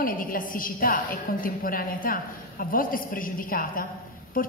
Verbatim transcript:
di classicità e contemporaneità, a volte spregiudicata,